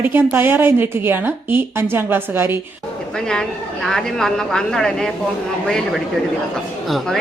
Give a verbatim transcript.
പഠിക്കാൻ തയ്യാറായി നിൽക്കുകയാണ് ഈ അഞ്ചാം ക്ലാസ്സുകാരി. ഇപ്പൊ ഞാൻ ആദ്യം വന്ന വന്നുടനെ മൊബൈൽ പഠിച്ചു ഒരു ദിവസം.